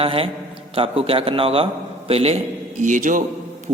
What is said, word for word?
है तो आपको क्या करना होगा, पहले ये जो